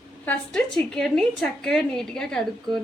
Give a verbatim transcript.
first చికెన్ని చక్కగా నీట్గా కడుక్కొని